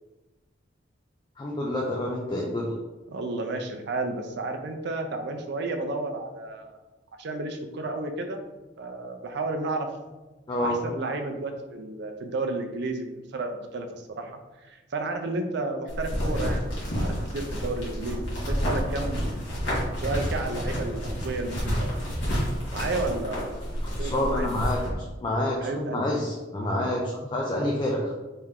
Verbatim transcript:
الحمد لله تمام. انت ايه الدنيا؟ والله ماشي الحال، بس عارف انت تعبان شويه، بدور على عشان ماليش في الكوره قوي كده. بحاول ان اعرف احسن اه. لعيبه دلوقتي في ال- في الدوري الانجليزي من الفرق المختلفه الصراحه. فانا عارف ان انت محترف كوره، يعني عارف كتير في الدوري الانجليزي. عايز اسالك كام سؤال كده على اللعيبه الاوروبيه المشهوره. معايا ولا تقول خلصان، انا معاك معاك. شوف انت عايز، انا معاك. شوف انت عايز انهي فرق.